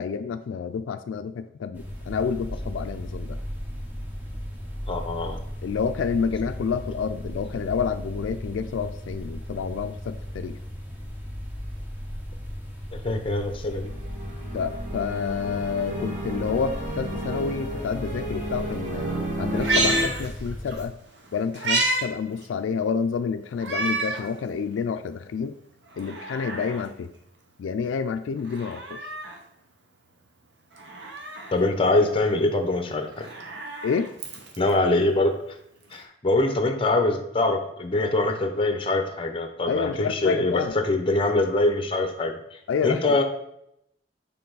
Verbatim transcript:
ايامنا احنا دفعه اسمها دفعه التابلت، انا اول دفعه طبق عليها النظام ده. اه اللي هو كان المجاميع كلها في الارض، اللي هو كان الاول على الجمهوريه كان جايب سبعة وتسعين، طبعا عمرها ما حصلت في التاريخ. فاكر انا السنه دي. لا فكنت اللي هو في ثالثه ثانوي كنت قاعد بذاكر وبتاع، كان عندنا طبعا احنا سنين سابقه ولا امتحانات سابقه نبص عليها ولا نظام الامتحان هيبقى عامل ازاي، عشان هو كان قايل لنا واحنا داخلين الامتحان هيبقى قايم على الفهم. يعني ايه قايم على الفهم دي ما نعرفهاش. طب انت عايز تعمل ايه برضه؟ مش عارف حاجه. ايه؟ ناوي على ايه برضه؟ بقول طب انت عاوز تعرف الدنيا تبقى ماشيه ازاي؟ مش عارف حاجه. طب ايوه مش عارف هتمشي حاجه يبقى فعلا. شكل الدنيا عامله ازاي؟ مش عارف حاجه. ايوه انت